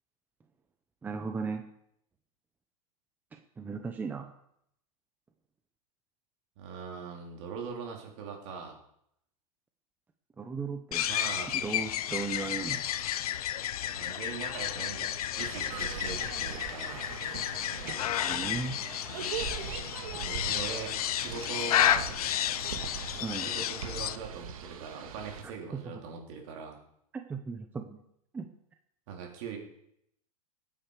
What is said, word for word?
なるほどね。難しいな。うーん、ドロドロな職場か。ドロドロってどう、まあ、どう言われるの？まあ全員仲良くないんじゃない？ギスギスしてるっていうか、まあ別に俺仕事、うん。うん。仕事する場所だと思ってるから、お金稼ぐ場所だと思ってるから、なるほどね。なんか給